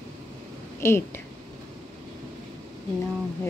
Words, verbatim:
eight. Now here